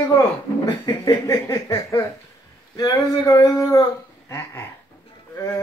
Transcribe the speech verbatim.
Go. Yeah, let's go, let's go. Uh-uh.